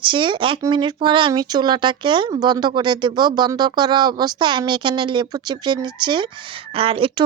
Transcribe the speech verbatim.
এক মিনিট পরে আমি চুলাটাকে বন্ধ করে দেব। বন্ধ করা অবস্থায় আমি এখানে লেবু চিপড়ে নিচ্ছি আর একটু